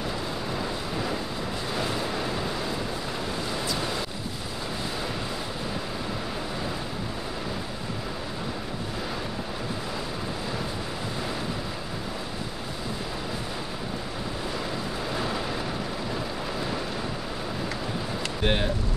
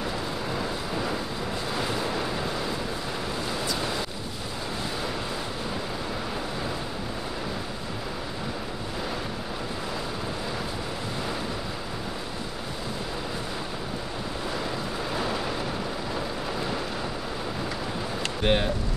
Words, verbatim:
Yeah.